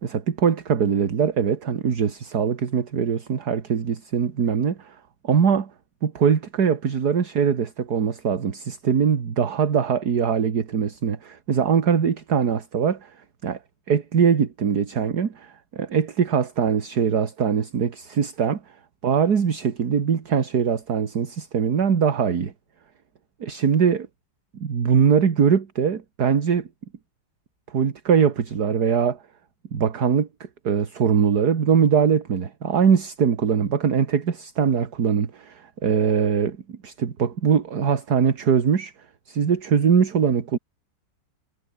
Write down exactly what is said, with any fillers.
Mesela bir politika belirlediler. Evet, hani ücretsiz sağlık hizmeti veriyorsun. Herkes gitsin bilmem ne. Ama bu politika yapıcıların şeye destek olması lazım. Sistemin daha daha iyi hale getirmesine. Mesela Ankara'da iki tane hasta var. Yani Etlik'e gittim geçen gün. E, Etlik Hastanesi, şehir hastanesindeki sistem bariz bir şekilde Bilkent Şehir Hastanesi'nin sisteminden daha iyi. E şimdi bunları görüp de bence politika yapıcılar veya bakanlık e, sorumluları buna müdahale etmeli. Ya aynı sistemi kullanın. Bakın, entegre sistemler kullanın. E, işte bak, bu hastane çözmüş. Siz de çözülmüş olanı kullanın.